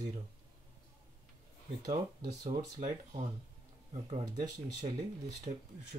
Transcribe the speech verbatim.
zero without the source light on. You have to adjust initially. This step you should